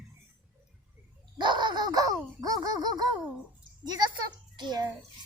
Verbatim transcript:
Go, go, go, go. Go, go, go, go. Jesus so scared.